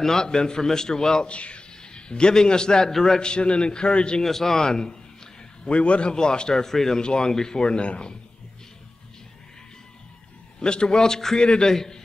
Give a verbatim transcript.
Not been for Mister Welch giving us that direction and encouraging us on, we would have lost our freedoms long before now. Mister Welch created a